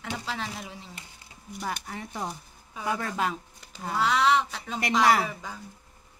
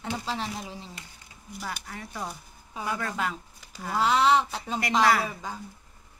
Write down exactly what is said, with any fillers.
Ano pa nanalo ninyo? Ba, ano to? Power, power bank. bank. Wow, tatlong power bank. bank.